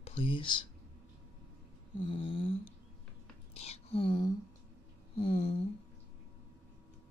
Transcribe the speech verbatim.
Please? Mm-hmm. Mm-hmm.